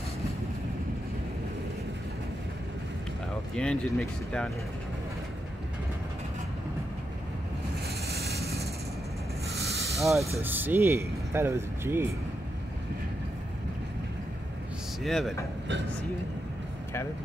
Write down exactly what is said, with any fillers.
I hope the engine makes it down here. Oh, it's a C. I thought it was a G. Seven. Seven? Cabin?